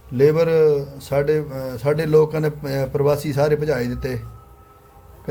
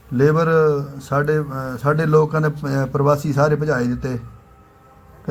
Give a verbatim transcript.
Labour ਸਾਡੇ ਸਾਡੇ ਲੋਕਾਂ ਨੇ ਪ੍ਰਵਾਸੀ ਸਾਰੇ ਭਜਾਏ ਦਿੱਤੇ।